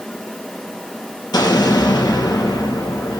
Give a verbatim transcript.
(no speech)